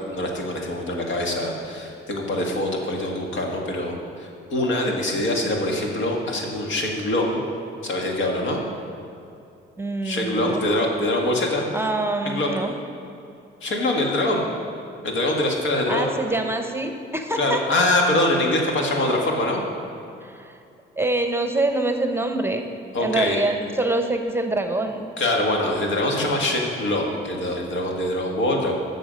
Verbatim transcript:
no las tengo en este momento en la cabeza, tengo un par de fotos, por ahí tengo que buscarlo, pero una de mis ideas era, por ejemplo, hacer un Shenlong. ¿Sabes de qué hablo, no? Mm. Shenlong de, Dra de Dragon Ball Z. Um, Shenlong. No. Shenlong, el dragón. El dragón de las esferas del dragón. Ah, ¿se llama así? Claro. Ah, perdón, en inglés capaz se llama de otra forma, ¿no? Eh, no sé, no me sé el nombre. Okay. En realidad solo sé que es el dragón. Claro, bueno, el dragón se llama Shenlong, el, el dragón de Dragon Ball.